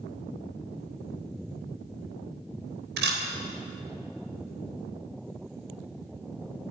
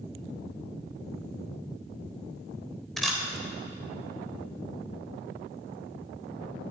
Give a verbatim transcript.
(no speech)